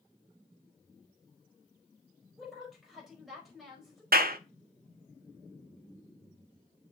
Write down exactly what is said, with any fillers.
without cutting that man's